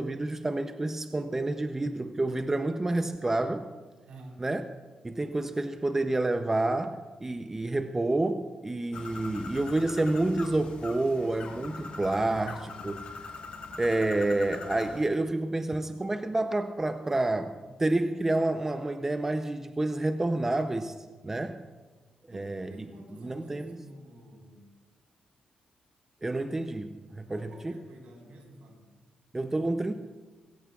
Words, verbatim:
desenvolvido justamente para esses containers de vidro, porque o vidro é muito mais reciclável, uhum. né? E tem coisas que a gente poderia levar e, e repor, e, e eu vejo assim, é muito isopor, é muito plástico. É, aí eu fico pensando assim, como é que dá para... Teria que criar uma, uma, uma ideia mais de, de coisas retornáveis, né? É, e não temos. Eu não entendi. Pode repetir? Eu tô com trinta.